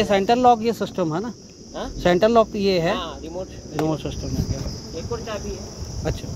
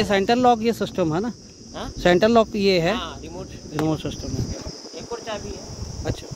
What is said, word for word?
Centre lock ये system है ना? सेंटर लॉक ये है, रिमोट रिमोट सिस्टम है। एक और चाबी। अच्छा।